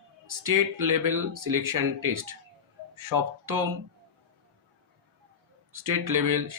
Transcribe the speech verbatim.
state level selection test, সপ্তম state level